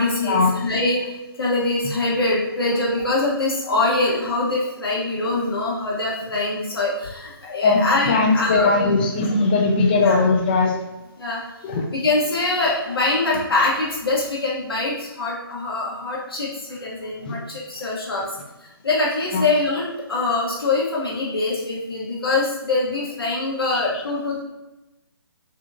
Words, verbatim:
Yeah. high calories, high blood pressure because of this oil. How they fly, we don't know how they are flying this oil. Of And tanks they are um, using the repeated oil, right? yeah, we can say uh, buying that packets best. We can buy it hot, uh, hot chips. We can say in hot chips uh, shops. Like at least Yeah. they will not uh, store it for many days. We feel because they'll be flying uh, two to